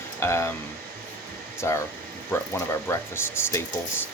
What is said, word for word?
Um, it's our one of our breakfast staples.